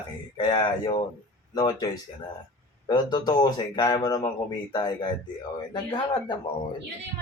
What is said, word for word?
Kaya yun, no choice ka na. Pero tutuusin, kaya mo naman kumita eh, kahit di, okay. Naghangad naman.